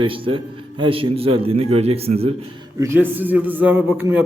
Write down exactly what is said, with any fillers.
İşte her şeyin düzeldiğini göreceksinizdir. Ücretsiz yıldızlama bakımı yap